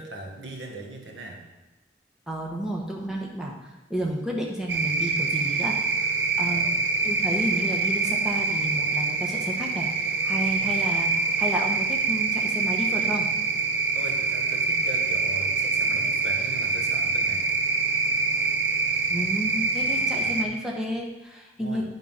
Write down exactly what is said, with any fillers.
là đi lên đấy như thế nào? Ờ đúng rồi, tôi cũng đang định bảo bây giờ mình quyết định xem là mình đi kiểu gì đã. Ờ, tôi thấy hình như là đi lên Sapa thì một là người ta chạy xe khách này, hay hay là hay là ông có thích chạy xe máy đi phượt không? Tôi thực ra tôi thích uh, kiểu chạy xe máy đi phượt nhưng mà tôi sợ tôi ngại. Ừ, thế thì chạy xe máy đi phượt đi. Hình Ôi, như